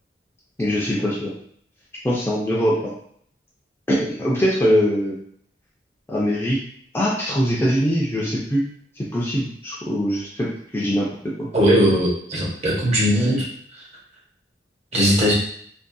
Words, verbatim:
Et je suis pas sûr. Je pense que c'est en Europe, hein. Ou peut-être euh, Amérique. Ah, peut-être aux États-Unis, je sais plus. C'est possible. Je, je sais que je dis n'importe quoi. Ah ouais, euh, attends, la Coupe du Monde, les États-Unis.